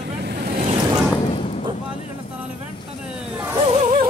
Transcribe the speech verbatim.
వెంటనే